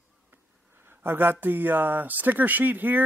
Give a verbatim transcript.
I've got the uh, sticker sheet here.